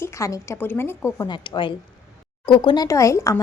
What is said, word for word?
খানিকটা পরিমাণে coconut oil. Coconut oil